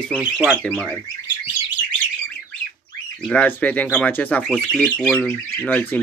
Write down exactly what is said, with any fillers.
Sunt foarte mari. Dragi prieteni, cam acesta a fost clipul. Noi îl țin